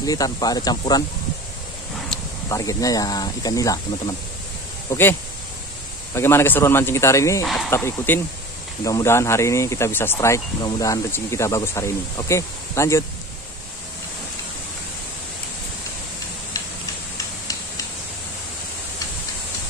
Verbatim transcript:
Ini tanpa ada campuran. Targetnya ya ikan nila, teman-teman. Oke, bagaimana keseruan mancing kita hari ini? Tetap ikutin. Mudah-mudahan hari ini kita bisa strike. Mudah-mudahan rezeki kita bagus hari ini. Oke, lanjut.